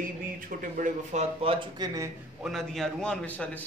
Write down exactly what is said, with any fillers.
भी छोटे बड़े वफात पा चुके ने, उन्हां दियां रूहां नूं